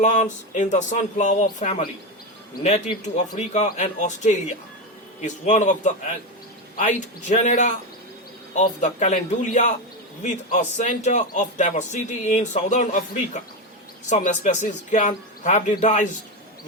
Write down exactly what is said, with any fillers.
Plants in the sunflower family, native to Africa and Australia, is one of the eight genera of the Calendula with a center of diversity in southern Africa. Some species can hybridize